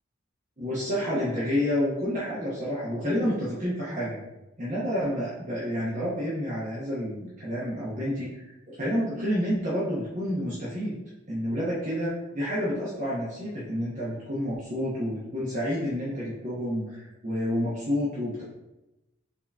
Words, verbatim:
والصحة الإنتاجية وكل حاجة بصراحة. وخلينا متفقين في حاجة، إن أنا لما ب... يعني بربي ابني على هذا الكلام أو بنتي، خلينا متفقين إن أنت برضو بتكون مستفيد، إن ولادك كده دي حاجة بتأثر على نفسيتك، إن أنت بتكون مبسوط وبتكون سعيد إن أنت جبتهم و... ومبسوط